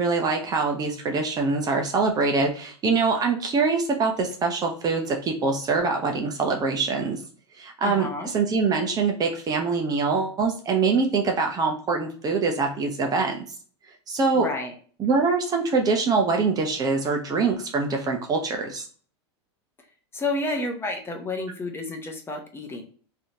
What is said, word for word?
Really like how these traditions are celebrated. You know, I'm curious about the special foods that people serve at wedding celebrations. Um, Uh-huh. Since you mentioned big family meals, it made me think about how important food is at these events. So, Right. what are some traditional wedding dishes or drinks from different cultures? So yeah, you're right that wedding food isn't just about eating.